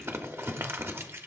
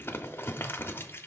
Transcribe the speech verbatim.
(no speech)